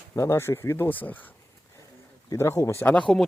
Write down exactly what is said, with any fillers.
на наших відосах. Підраховуємося. А на хому